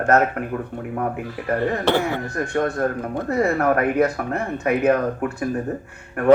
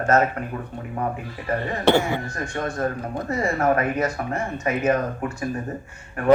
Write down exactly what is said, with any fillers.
Direct பண்ணி கொடுக்க முடியுமா அப்படின்னு கேட்டார். ஷோ சார்ன்னும் போது நான் ஒரு ஐடியா சொன்னேன். அந்த ஐடியா பிடிச்சிருந்தது.